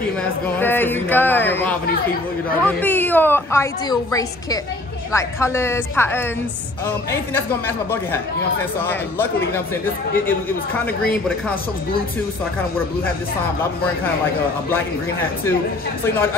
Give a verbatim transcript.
Mask on, there you, you know, go. I'm not robbing these people, you know what, what would be your ideal race kit? Like colors, patterns? Um, anything that's gonna match my bucket hat, you know what I'm saying? So okay. I, luckily, you know what I'm saying, this, it, it, it was kind of green, but it kind of shows blue too, so I kind of wore a blue hat this time, but I've been wearing kind of like a, a black and green hat too. So, you know, I,